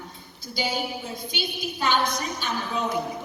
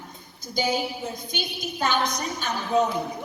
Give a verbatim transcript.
Today, we're fifty thousand and growing.